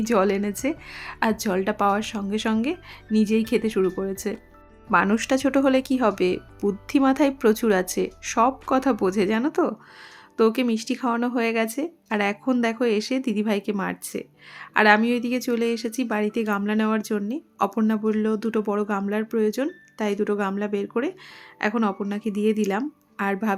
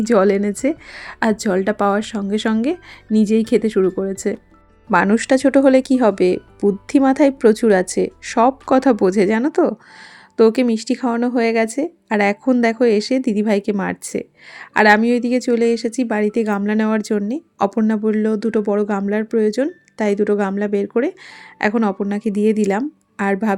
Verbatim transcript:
জল এনেছে আর জলটা পাওয়ার সঙ্গে সঙ্গে নিজেই খেতে শুরু করেছে। মানুষটা ছোট হলে কি হবে, বুদ্ধি মাথায় প্রচুর আছে, সব কথা বোঝে জানো তো। তো ওকে মিষ্টি খাওয়ানো হয়ে গেছে আর এখন দেখো এসে দিদিভাইকে মারছে। আর আমি ওইদিকে চলে এসেছি বাড়িতে গামলা নেওয়ার জন্যে। অপর্ণা বলল দুটো বড় গামলার প্রয়োজন, তাই দুটো গামলা বের করে এখন অপর্ণাকে দিয়ে দিলাম। আর ভাব